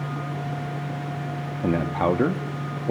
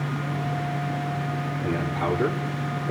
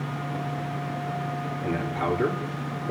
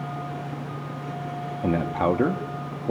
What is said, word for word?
and that powder.